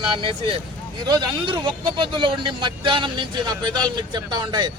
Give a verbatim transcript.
అనేసి ఈ రోజు అందరూ ఒక్క పొద్దులో ఉండి మధ్యాహ్నం నుంచి నా పెదాలు మీకు చెప్తా ఉంటాయి.